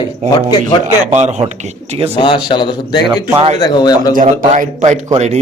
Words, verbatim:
hotcake hotcake আবার hotcake ঠিক আছে মাশাআল্লাহ দর্শক দেখেন একটু সামনে দেখাবো আমরা যারা পাইট পাইট করে